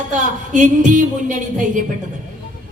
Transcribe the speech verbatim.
N D മുന്നണി ധൈര്യപ്പെട്ടത്.